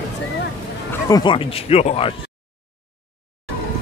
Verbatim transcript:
Oh my gosh.